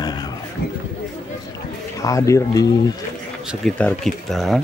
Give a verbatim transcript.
hadir di sekitar kita.